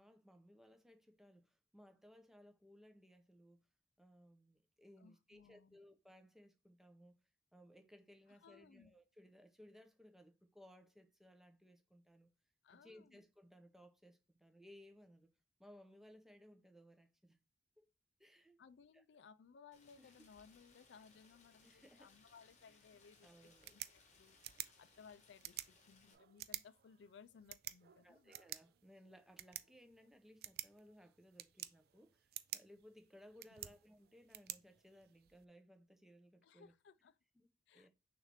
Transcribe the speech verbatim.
మా మమ్మీ వాళ్ళ సైడ్ చుట్టాలు. మా అత్త వాళ్ళు చాలా కూల్ అండి అసలు. ఆహ్, ఏం ఓహో! T shirts, pants ఏసుకుంటాము. ఆహ్, ఎక్కడికెళ్ళినా సరే ఆహా! నేను చుడిదా చుడిదార్స్ కూడా కాదు. ఇప్పుడు కార్డ్ సెట్స్ అలాంటివేసుకుంటాను. జీన్స్ ఆ! ఏసుకుంటాను, టాప్స్ ఏసుకుంటాను. ఏమనరు. మా మమ్మీ వాళ్ళ సైడే ఉంటది ఓవర్ యాక్షన్. అదేంటి అమ్మ వాళ్ళే కదా! నార్మల్‌గా సహజంగా మనం చూస్తే అమ్మ వాళ్ళ సైడే అవి రిస్ట్రిక్షన్స్ అవును. ఎప్పుడు అత్త వాళ్ళ సైడ్ రిస్ట్రిక్షన్స్ ఉంటాయి. మీకంతా ఫుల్ రివర్స్ అన్నట్టుంది కదా! అదే గదా! నేను ల అది లక్కీ ఏంటంటే అట్‌లీస్ట్ అత్త వాళ్ళు హ్యాపీగా దొరికిర్రు నాకు. లేకపోతే ఇక్కడ గూడా అలానే ఉంటే నేను చచ్చేదాన్ని ఇంకా లైఫ్ అంతా చీరలు కట్టుకొని. యాహ్!